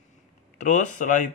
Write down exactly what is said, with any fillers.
Terus setelah itu